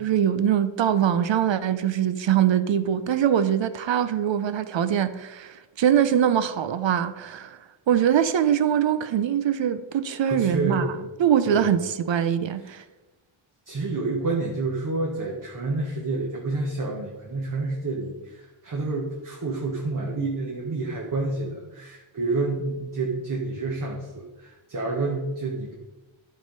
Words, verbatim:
就是有那种到网上来就是这样的地步。但是我觉得他要是如果说他条件真的是那么好的话，我觉得他现实生活中肯定就是不缺不人吧，缺，就我觉得很对。奇怪的一点。其实有一个观点就是说，在成人的世界里，它不像校园里，可能成人世界里，它都是处处充满利那个利害关系的。比如说，你就就你是个上司，假如说就你